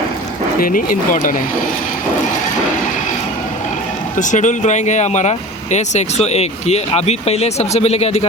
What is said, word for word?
ये नहीं इम्पॉर्टेंट है। तो शेड्यूल ड्राइंग है हमारा एस एक सौ एक। ये अभी पहले सबसे पहले क्या दिखा